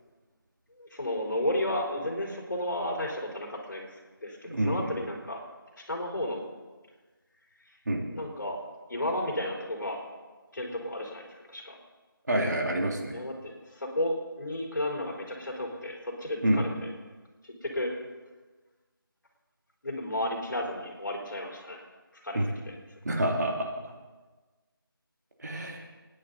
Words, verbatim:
その上りは全然そこは大したことはなかったですですけど、うん、その後になんか下の方の、うん、なんか岩場みたいなとこが行けるとこあるじゃないですか、確か。はいはい、ありますね。山ってそこに下るのがめちゃくちゃ遠くて、そっちで疲れて、うん、結局全部回りきらずに終わりちゃいましたね、疲れすぎて。